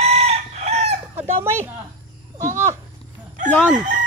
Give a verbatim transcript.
Kadamay. Oo. Yan.